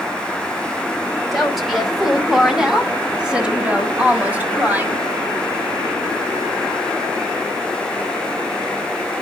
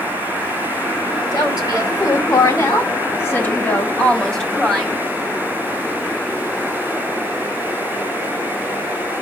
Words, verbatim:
Don't be a fool, Coronel, said Renaud, almost crying.